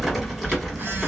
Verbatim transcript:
(no speech)